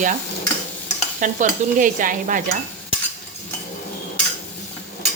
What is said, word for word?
या छान परतून घ्यायच्या आहे भाज्या.